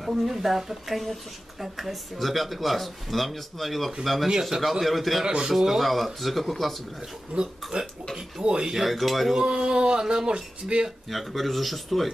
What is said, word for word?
Помню, да, под конец уже так красиво. За пятый класс. Она мне остановила, когда она Нет, сыграл так, первые три аккорда, сказала, ты за какой класс играешь? Ну, ой, я, я говорю, о, она может тебе... Я говорю, за шестой.